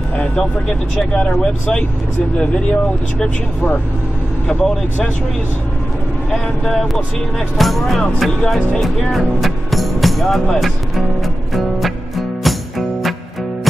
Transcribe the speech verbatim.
And don't forget to check out our website. It's in the video description for Kubota accessories. And uh, we'll see you next time around. So you guys take care. God bless.